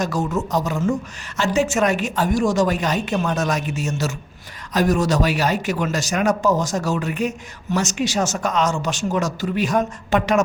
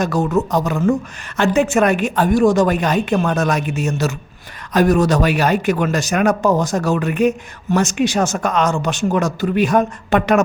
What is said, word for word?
ಗೌಡರು ಅವರನ್ನು ಅಧ್ಯಕ್ಷರಾಗಿ ಅವಿರೋಧವಾಗಿ ಆಯ್ಕೆ ಮಾಡಲಾಗಿದೆ ಎಂದರು. ಅವಿರೋಧವಾಗಿ ಆಯ್ಕೆಗೊಂಡ ಶರಣಪ್ಪ ಹೊಸಗೌಡರಿಗೆ ಮಸ್ಕಿ ಶಾಸಕ ಆರ್ ಬಸನಗೌಡ ತುರ್ವಿಹಾಳ್, ಪಟ್ಟಣ